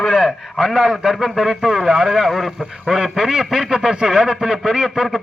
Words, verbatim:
அண்ணால் கர்ப்பம் தரித்து ஒரு பெரிய தீர்க்கதரிசி வேதத்திலே பெரிய தீர்க்க